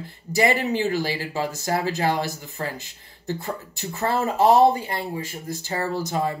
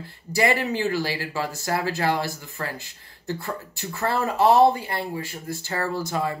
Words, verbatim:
dead and mutilated by the savage allies of the French, the cr to crown all the anguish of this terrible time,